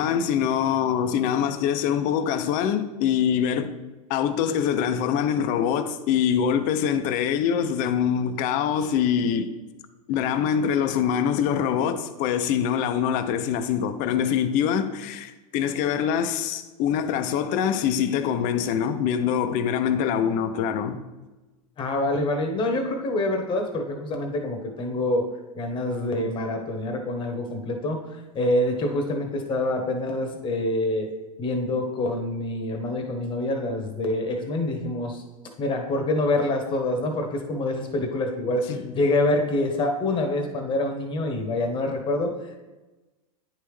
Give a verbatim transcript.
si no, si nada más quieres ser un poco casual y ver autos que se transforman en robots y golpes entre ellos, o sea, un caos y drama entre los humanos y los robots, pues sí, ¿no? La uno, la tres y la cinco. Pero en definitiva, tienes que verlas una tras otra si sí te convence, ¿no? Viendo primeramente la uno, claro. Ah, vale, vale. No, yo creo que voy a ver todas porque justamente como que tengo ganas de maratonear con algo completo. Eh, de hecho, justamente estaba apenas eh, viendo con mi hermano y con mi novia las de X-Men. Dijimos, mira, ¿por qué no verlas todas, no? Porque es como de esas películas que igual sí llegué a ver quizá una vez cuando era un niño y vaya, no las recuerdo.